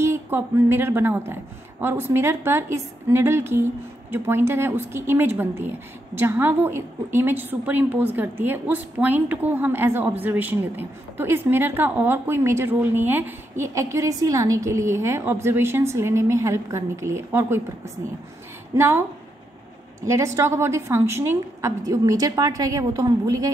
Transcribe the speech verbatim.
ये मिरर बना होता है और उस मिरर पर इस निडल की जो पॉइंटर है उसकी इमेज बनती है। जहाँ वो इमेज सुपर इम्पोज करती है उस पॉइंट को हम एज अ ऑब्जर्वेशन लेते हैं। तो इस मिरर का और कोई मेजर रोल नहीं है, ये एक्यूरेसी लाने के लिए है, ऑब्जर्वेशंस लेने में हेल्प करने के लिए, और कोई पर्पस नहीं है। Now let us talk about the functioning. अब जो मेजर पार्ट रह गया वो तो हम भूल ही गए।